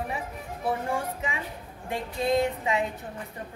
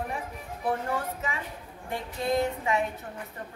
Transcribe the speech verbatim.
conozcan de qué está hecho nuestro